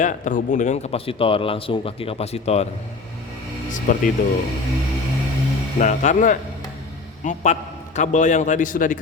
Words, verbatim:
terhubung dengan kapasitor, langsung kaki kapasitor seperti itu. Nah, karena empat kabel yang tadi sudah di